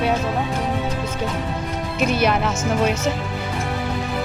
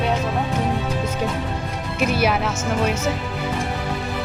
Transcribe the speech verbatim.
Beyaz olan bunun bisikletin. Gri yani aslında boyası.